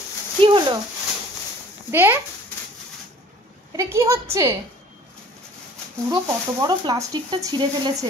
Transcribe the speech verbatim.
কি হলো দে, এটা কি হচ্ছে? পুরো কত বড় প্লাস্টিকটা ছিঁড়ে ফেলেছে।